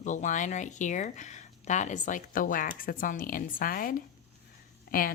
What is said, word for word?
the line right here, that is like the wax that's on the inside. And